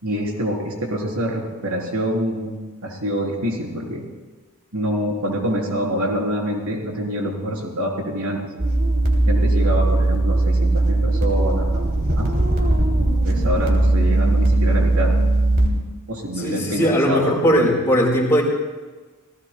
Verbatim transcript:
Y este, mo- este proceso de recuperación ha sido difícil porque no, cuando he comenzado a moverlo nuevamente, no tenía los mismos resultados que tenía antes. Que antes llegaba, por ejemplo, a seiscientas mil personas, ¿no? Ah, pues ahora no estoy llegando ni siquiera a la mitad. O si me Sí, hubiera sí, sí, a lo mejor empezado. por el, por el tiempo de